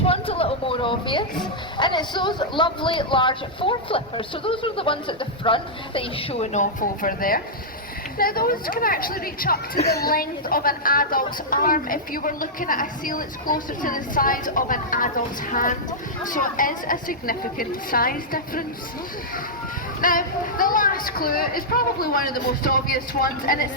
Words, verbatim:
one's a little more obvious, and it's those lovely large four flippers. So those are the ones at the front that he's showing off over there. Now those can actually reach up to the length of an adult's arm. If you were looking at a seal, it's closer to the size of an adult's hand, so it is a significant size difference. Now the last clue is probably one of the most obvious ones, and it's